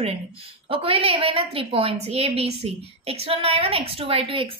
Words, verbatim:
చూడండి ఒకవేళ ఏవైనా three points ABC X one why one X two y two X